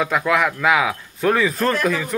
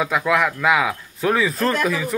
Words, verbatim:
Outra coisa, na, solo insulto, insulto.